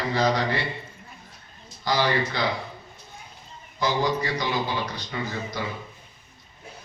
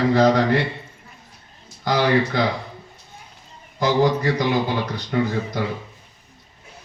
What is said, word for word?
కాదని ఆ యొక్క భగవద్గీత లోపల కృష్ణుడు చెప్తాడు.